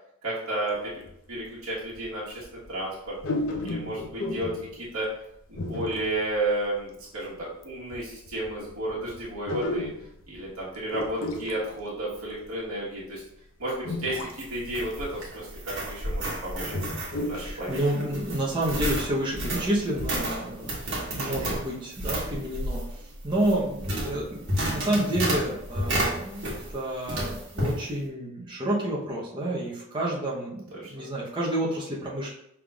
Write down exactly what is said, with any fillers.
как-то переключать людей на общественный транспорт, или, может быть, делать какие-то более, скажем так, умные системы сбора дождевой воды, или там переработки отходов, электроэнергии. То есть, может быть, у тебя есть какие-то идеи вот в этом смысле, как мы еще можем помочь нашей планете? Ну, на самом деле все вышеперечисленно может быть, да, применено. Но на самом деле это очень широкий вопрос, да, и в каждом, Точно. не знаю, в каждой отрасли промышленности